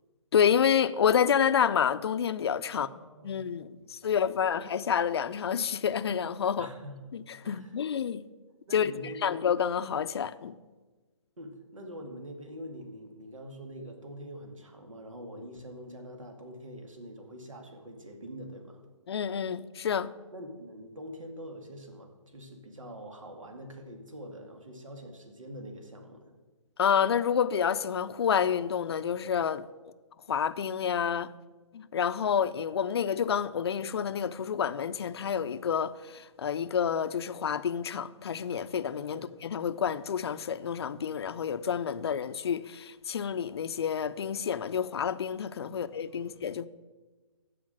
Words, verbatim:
对，因为我在加拿大嘛，冬天比较长，嗯，四月份儿还下了两场雪，然后就是前那你们两周刚刚好起来。嗯，那如果你们那边，因为你你你刚刚说那个冬天又很长嘛，然后我印象中加拿大冬天也是那种会下雪、会结冰的，对吗？嗯嗯，是。那你们冬天都有些什么就是比较好玩的、可以做的，然后去消遣时间的那个项目呢？啊，那如果比较喜欢户外运动呢，就是滑冰呀。然后也我们那个就刚我跟你说的那个图书馆门前，它有一个呃一个就是滑冰场，它是免费的，每年冬天它会灌注上水，弄上冰，然后有专门的人去清理那些冰屑嘛，就滑了冰，它可能会有那些冰屑就。